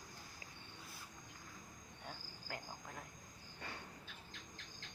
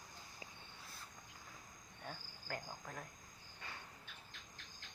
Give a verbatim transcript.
นะแบ่งออกไปเลย